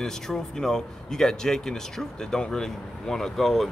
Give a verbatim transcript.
It's truth, you know, you got Jake and it's truth that don't really want to go and